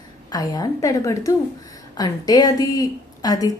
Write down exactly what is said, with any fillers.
ion తడబడుతూ, అంటే అది అది